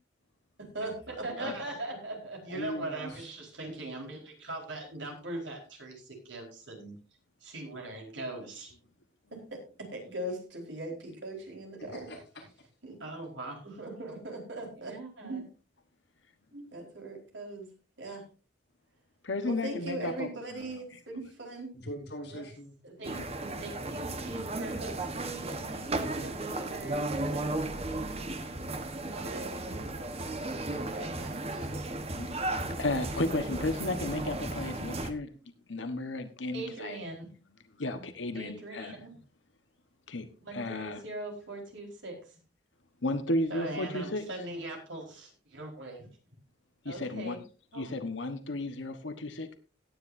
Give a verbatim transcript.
You know what I was just thinking? I'm going to call that number that Teresa gives and see where it goes. It goes to V I P coaching in the dark. Oh, wow. Yeah. That's where it goes. Yeah. Well, thank you, everybody. It's been fun. Enjoy the conversation. Thank you. Uh, quick question. Person that can make up the class, what's your number again? Adrian. I, yeah, okay, Adrian. Adrian. Uh, okay. one three zero four two six. one three zero four two six? I'm sending apples your way. You okay. said one. You said one three zero four two six?